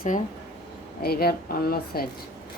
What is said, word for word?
এইবার অন্য সাইড